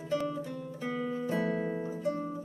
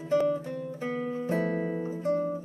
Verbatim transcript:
(no speech)